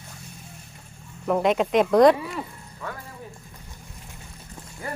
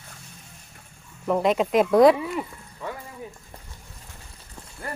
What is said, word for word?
มองได้กระเตะเบิด